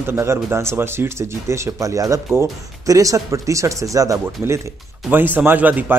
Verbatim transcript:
नगर विधानसभा seat से जीते शिवपाल यादव को तिरसठ प्रतिशत से ज्यादा वोट मिले थे। वहीं समाजवादी पार्टी